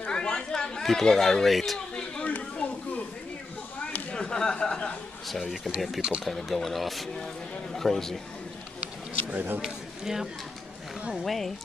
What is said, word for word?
People are irate. So you can hear people kind of going off crazy. Right, huh? Yeah. No way.